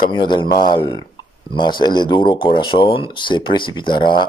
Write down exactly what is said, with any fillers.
camino del mal, mas el de duro corazón se precipitará